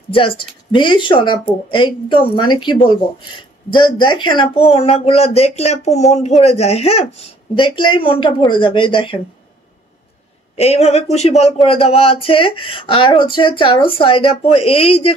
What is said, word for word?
Just ভীষণ আপু, একদম মানে কি বলবো, দেখেন আপু ওনাগুলা দেখলে আপু মন ভরে যায়। হ্যাঁ, দেখলেই মনটা ভরে যাবে। এই দেখেন এইভাবে কুশি বল করে দেওয়া আছে, আর হচ্ছে চারো সাইড আপু এই যে